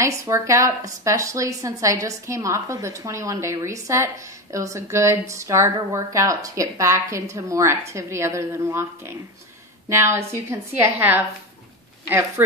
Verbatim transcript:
Nice workout, especially since I just came off of the twenty-one day reset. It was a good starter workout to get back into more activity other than walking. Now, as you can see, I have, I have fruit.